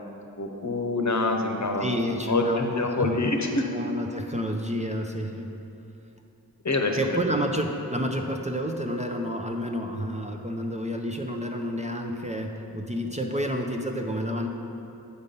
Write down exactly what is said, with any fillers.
Cucuna, sembra Sì, ci vuole un Napoli. una tecnologia, sì. E Che adesso poi la maggior la maggior parte delle volte non erano, almeno, uhm, quando andavo io al liceo, non erano neanche utili cioè poi erano utilizzate come davan